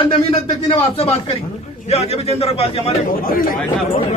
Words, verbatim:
मीनत व्यक्ति ने आपसे बात करी, ये आगे भी चंद्र पाल जी हमारे